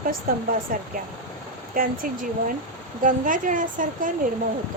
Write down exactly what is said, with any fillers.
स्तंभासारख्या. त्यांचे जीवन गंगाजळासारखं निर्मळ होतं.